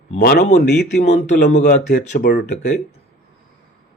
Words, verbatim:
మనము నీతిమంతులముగా తీర్చబడుటకై